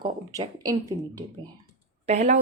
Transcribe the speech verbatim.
का object infinity पे है। पहला